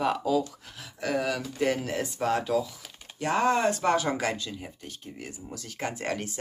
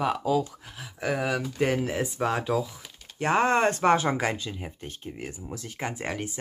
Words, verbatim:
war auch, äh, denn es war doch, ja, es war schon ganz schön heftig gewesen, muss ich ganz ehrlich sagen.